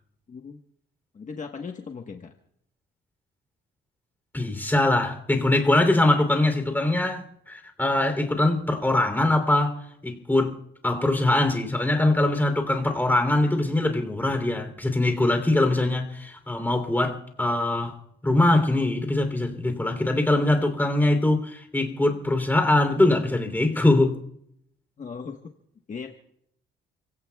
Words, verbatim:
Hmm. Itu delapan juga cukup mungkin, Kak? Bisa lah, nego-nego aja sama tukangnya sih. Tukangnya eh, ikutan perorangan apa ikut eh, perusahaan sih. Soalnya kan kalau misalnya tukang perorangan itu biasanya lebih murah dia. Bisa dinego lagi kalau misalnya eh, mau buat eh, rumah gini, itu bisa bisa dinego lagi. Tapi kalau misalnya tukangnya itu ikut perusahaan itu nggak bisa dinego. Oh, ini